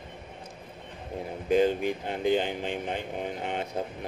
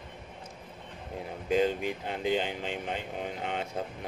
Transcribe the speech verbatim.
Ayan, Velvet, Andrea, and Maymay on ASAP na